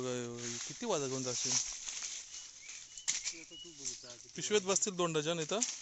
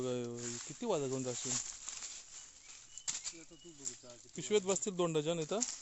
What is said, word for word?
किती वाजा घेऊन जाशील? पिशवीत बसतील दोन डझन इथं.